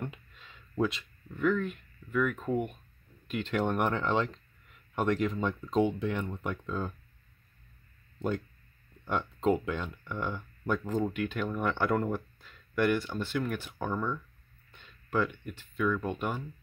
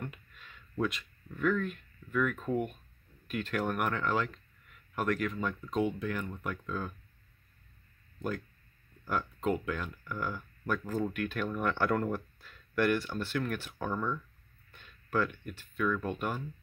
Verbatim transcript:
which very, very cool detailing on it. I like how they gave him like the gold band with like the, like, uh, gold band, uh, like little detailing on it. I don't know what that is. I'm assuming it's armor, but it's very well done.